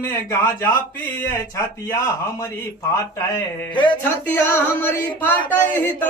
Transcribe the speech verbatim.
में गांजा पिए छतिया हमारी फाटे, हे छतिया हमारी फाटे।